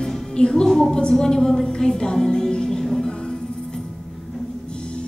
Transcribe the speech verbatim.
і глухо подзвонювали кайдани на їхніх руках.